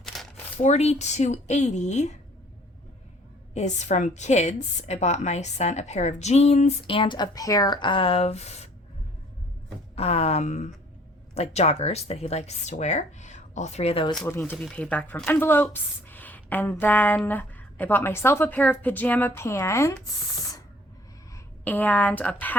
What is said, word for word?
forty-two eighty is from kids. I bought my son a pair of jeans and a pair of um, like joggers that he likes to wear. All three of those will need to be paid back from envelopes. And then I bought myself a pair of pajama pants and a